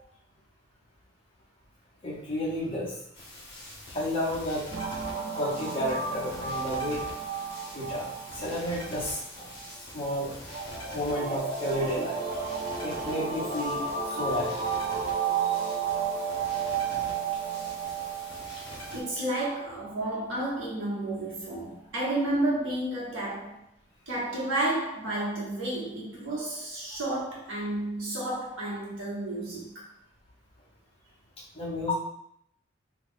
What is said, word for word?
It really does. I love that quirky character and the way Peter celebrate the s- small moment of everyday life. It made me feel so happy. It's like a warm hug in a movie form. I remember being a cat captivated by the way it was shot and shot and the music. The music